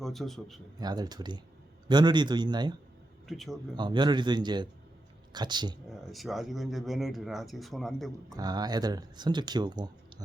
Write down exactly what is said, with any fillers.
어쩔 수 없어요. 네, 아들 둘이. 며느리도 있나요? 그렇죠. 며느리. 어, 며느리도 이제 같이. 예, 아직은 이제 며느리는 아직 손 안 대고 있고. 아, 애들 손주 키우고.